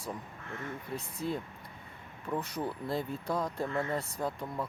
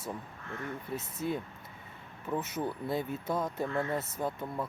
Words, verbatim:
Дорогі у Христі, прошу не вітати мене святом Макаром.